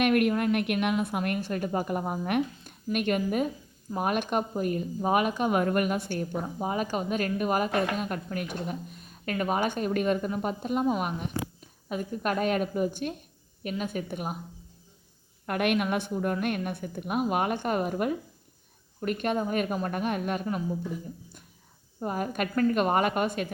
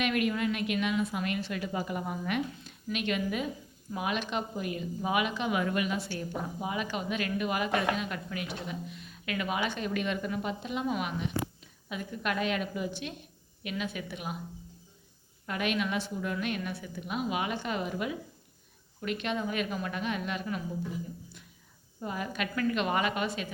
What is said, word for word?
என்ன வீடியோனா இன்றைக்கி என்னென்ன சமையல்னு சொல்லிட்டு பார்க்கலாம் வாங்க. இன்றைக்கி வந்து வாழைக்காய் பொரியல், வாழைக்காய் வறுவல் தான் செய்ய போகிறேன். வாழைக்காய் வந்து ரெண்டு வாழைக்காய் நான் கட் பண்ணி வச்சுருக்கேன். ரெண்டு வாழைக்காய் எப்படி வறுக்கணும்னு பார்த்துடலாமா வாங்க. அதுக்கு கடாய் அடுப்பில் வச்சு எண்ணெய் சேர்த்துக்கலாம். கடாய் நல்லா சூடானே எண்ணெய் சேர்த்துக்கலாம். வாழைக்காய் வறுவல் பிடிக்காதவங்களே இருக்க மாட்டாங்க, எல்லாருக்கும் ரொம்ப பிடிக்கும். கட் பண்ணிக்க வாழைக்காவை சேர்த்து